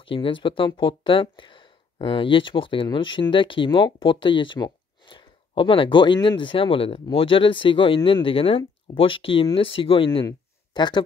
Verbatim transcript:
kiyimga nisbatan potda yechmoq degan mana shunda kiymoq, potda yechmoq. Hop mana go innen desa ham bo'ladi. Mojaril sigo innen degani bosh kiyimni sigo innen taqib